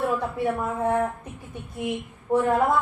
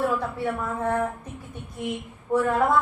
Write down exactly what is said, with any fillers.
ஒரு தப்பிதமாக திக்கி திக்கி ஒரு அளவான